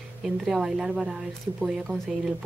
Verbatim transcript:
entré a bailar para ver si podía conseguir el puesto.